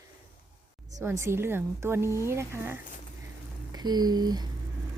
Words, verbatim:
ส่วนสีเหลืองตัวนี้นะคะคือ